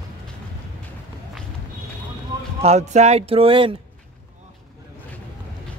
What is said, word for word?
Outside, throw in.